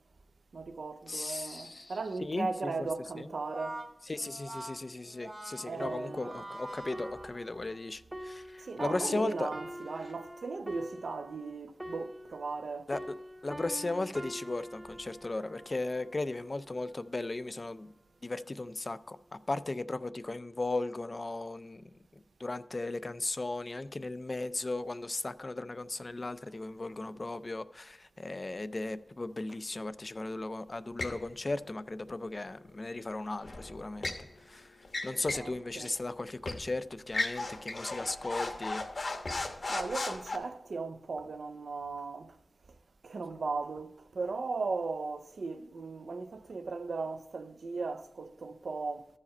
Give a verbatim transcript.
Non ricordo, eh. Però Sì, mica sì, credo a forse sì. cantare. Sì, sì, sì, sì, sì, sì, sì, sì, sì, sì. No, comunque ho, Eh, ho capito, ho capito quale dici. sì, La no, non prossima mi volta, innanzi, dai, mi ha fatto venire curiosità di, boh, provare. la, la prossima volta ti ci porto a un concerto loro, perché credimi, è molto molto bello. Io mi sono divertito un sacco. A parte che proprio ti coinvolgono mh, durante le canzoni, anche nel mezzo, quando staccano tra una canzone e l'altra, ti coinvolgono proprio. eh, Ed è proprio bellissimo partecipare ad un, loro ad un loro concerto, ma credo proprio che me ne rifarò un altro sicuramente. Non so se tu invece sei Ok. stata a qualche concerto ultimamente, che musica ascolti. No, io concerti è un po' che non, che non vado, però sì, mh, ogni tanto mi prende la nostalgia, ascolto un po'.